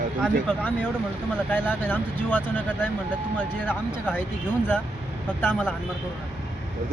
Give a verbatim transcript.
आम्ही फक्त आम्ही एवढं म्हणलं तुम्हाला काय लागेल आमचा जीव वाचवण्याकरता आम्ही म्हणलं तुम्हाला जे आमच्याकडे आहे ते घेऊन जा, फक्त आम्हाला हानमार करू नका.